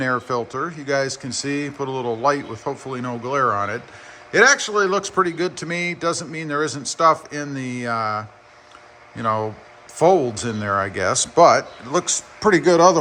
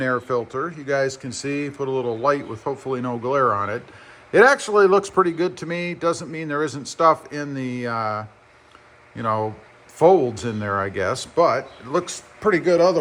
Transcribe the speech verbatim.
air filter. You guys can see, put a little light with hopefully no glare on it. It actually looks pretty good to me. Doesn't mean there isn't stuff in the, uh, you know, folds in there, I guess, but it looks pretty good otherwise.